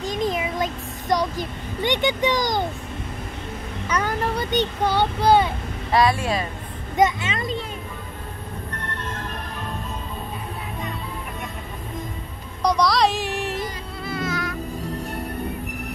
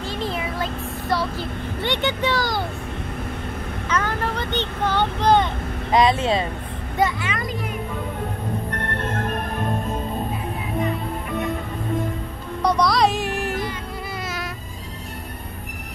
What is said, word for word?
in here, like so cute. Look at those. I don't know what they call, but aliens. The aliens. Bye bye.